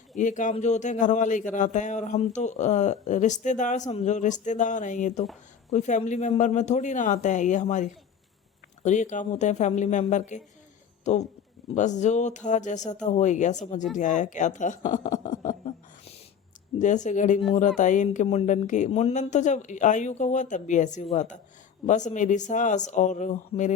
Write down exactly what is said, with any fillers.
ये काम जो होते हैं घर वाले ही कराते हैं, और हम तो रिश्तेदार समझो, रिश्तेदार हैं ये, तो कोई फैमिली मेम्बर में थोड़ी ना आते हैं ये हमारी, और ये काम होते हैं फैमिली मेम्बर के। तो बस जो था जैसा था हो ही गया, समझ नहीं आया क्या था। जैसे घड़ी मुहूर्त आई इनके मुंडन की, मुंडन तो जब आयु का हुआ तब भी ऐसे हुआ था, बस मेरी सास और मेरे